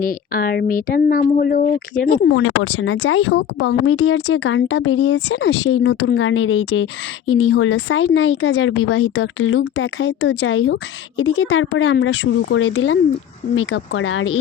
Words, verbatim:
আর মেয়েটার নাম হলো কি যেন মনে পড়ছে না। যাই হোক, বং মিডিয়ার যে গানটা বেরিয়েছে না, সেই নতুন গানের এই যে ইনি হলো সাইড নায়িকা, যার বিবাহিত একটা লুক দেখায়। তো যাই হোক, এদিকে তারপরে আমরা শুরু করে দিলাম মেকআপ করা। আর